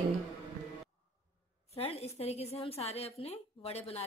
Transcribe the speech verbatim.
friend, इस तरीके से हम सारे अपने वड़े बना